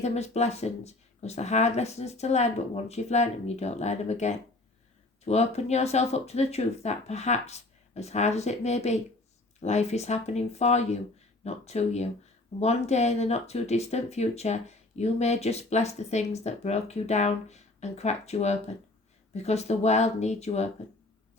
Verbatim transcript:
them as blessings, because they're hard lessons to learn, but once you've learned them, you don't learn them again. To open yourself up to the truth that perhaps, as hard as it may be, life is happening for you, not to you. And one day in the not too distant future, you may just bless the things that broke you down and cracked you open, because the world needs you open.